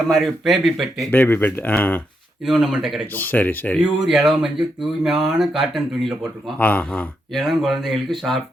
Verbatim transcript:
மாதிரி baby bed baby bed ஆ இதுவும் நம்மகிட்ட கிடைக்கும். சரி சரி. பியூர் இளவ மஞ்சள் தூய்மையான காட்டன் துணியில் போட்டிருக்கோம். இளம் குழந்தைகளுக்கு சாஃப்ட்